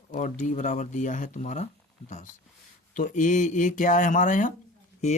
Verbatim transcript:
और डी बराबर दिया है तुम्हारा दस। तो ए ए क्या है हमारा यहाँ, ए